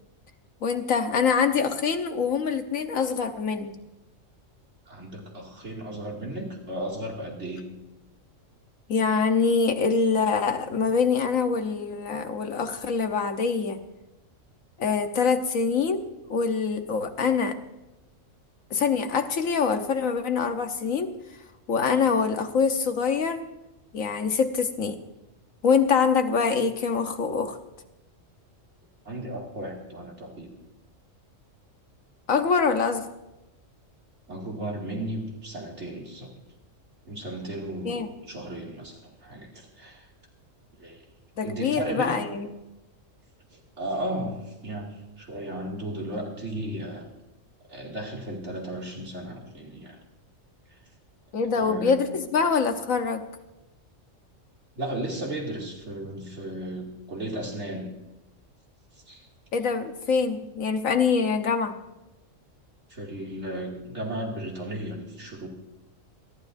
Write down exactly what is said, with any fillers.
وانت؟ انا عندي اخين وهم الاتنين اصغر مني. عندك اخين اصغر منك؟ آه، اصغر بقد ايه؟ يعني ال ما بيني انا وال والاخ اللي بعديه آه ثلاث سنين، وال... وانا ثانية اكشلي هو الفرق ما بيننا اربع سنين، وانا والاخوي الصغير يعني ست سنين. وانت عندك بقى ايه، كام اخ واخت؟ عندي اخ واحد وانا توأم. اكبر ولا اصغر؟ اكبر مني بسنتين بالظبط، من سنتين كام؟ وشهرين مثلا حاجه كده. ده انت الفرق كبير بقى بينك؟ يعني. اه آه، يعني شويه. عنده دلوقتي آه، داخل في ال ثلاثة وعشرين سنه يعني يعني ايه ده، آه، وبيدرس بقى ولا اتخرج؟ لا لسه بيدرس في في كليه اسنان. ايه ده، فين يعني، في انهي جامعة؟ في الجامعه البريطانيه في الشروق.